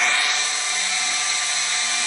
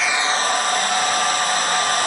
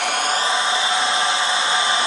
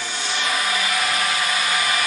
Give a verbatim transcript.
(no speech)